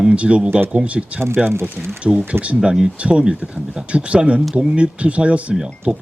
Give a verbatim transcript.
당 지도부가 공식 참배한 것은 조국 혁신당이 처음일 듯합니다. 죽사는 독립투사였으며 독